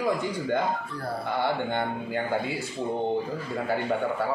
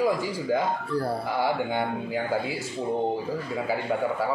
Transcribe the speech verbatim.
launching sudah. Iya. Uh, dengan yang tadi sepuluh itu dengan Kadin Bata pertama